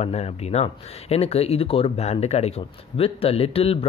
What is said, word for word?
பண்ணேன் அப்படின்னா எனக்கு இதுக்கு ஒரு பேண்டு கிடைக்கும் வித் அ லிட்டில்